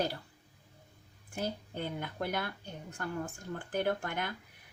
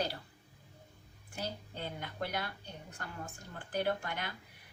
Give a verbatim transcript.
mortero, ¿sí? En la escuela eh, usamos el mortero para